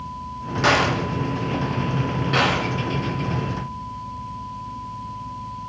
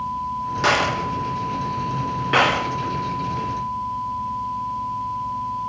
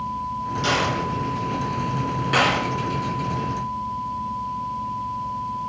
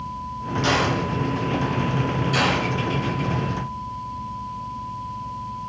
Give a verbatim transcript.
(no speech)